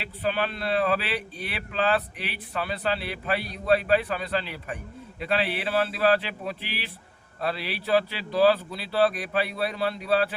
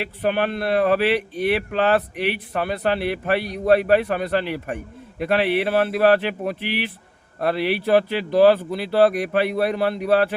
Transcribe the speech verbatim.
x সমান হবে a plus h summation F I UI by summation F I. এখানে এর মান দেওয়া আছে পঁচিশ আর h হচ্ছে দশ গুণিতক এফ আই ইউআই এর মান দেওয়া আছে